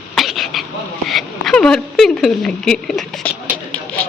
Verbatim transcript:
ಬರ್ಪಿದ್ದು ನನಗೆ